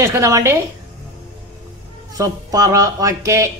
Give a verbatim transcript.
చేసుకుందామండి. Super. Okay.